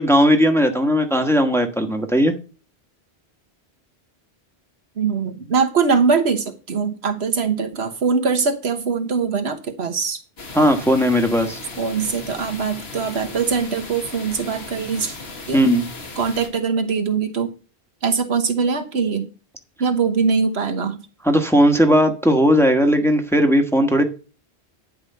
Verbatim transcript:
गांव एरिया में रहता हूँ ना, मैं कहाँ से जाऊंगा एप्पल में, बताइए। हम्म, मैं आपको नंबर दे सकती हूँ एप्पल सेंटर का, फोन कर सकते हैं, फोन तो होगा ना आपके पास। हाँ, फोन है मेरे पास। फोन से तो आप बात तो आप एप्पल सेंटर को फोन से बात कर लीजिए। हम्म। कांटेक्ट अगर मैं दे दूंगी तो ऐसा पॉसिबल है आपके लिए, या वो भी नहीं हो पाएगा? हाँ, तो फोन से बात तो हो जाएगा, लेकिन फिर भी फोन थोड़े